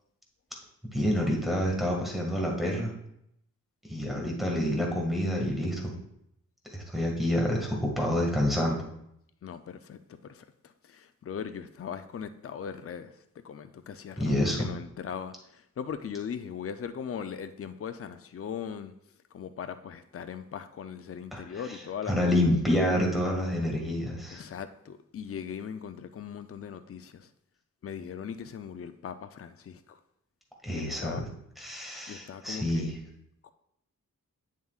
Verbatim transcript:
Bien, ahorita estaba paseando a la perra y ahorita le di la comida y listo. Estoy aquí ya desocupado descansando. No, perfecto, perfecto. Brother, yo estaba desconectado de redes. Te comento que hacía Y rato que eso, no entraba. No, porque yo dije, voy a hacer como el, el tiempo de sanación, como para pues estar en paz con el ser interior y toda la para cosa. limpiar todas las energías. Exacto. Y llegué y me encontré con un montón de noticias. Me dijeron y que se murió el Papa Francisco. Esa, Yo estaba como que, sí,